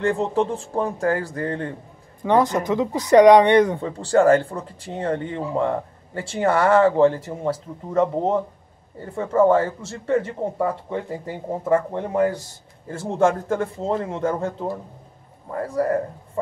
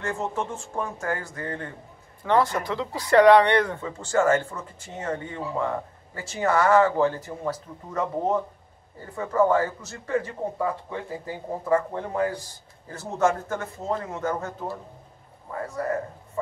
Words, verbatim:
levou todos os plantéis dele. Nossa, ele, tudo pro Ceará mesmo? Foi pro Ceará. Ele falou que tinha ali uma... Ele tinha água, ele tinha uma estrutura boa. Ele foi pra lá. Eu, inclusive, perdi contato com ele, tentei encontrar com ele, mas eles mudaram de telefone, não deram retorno. Mas é...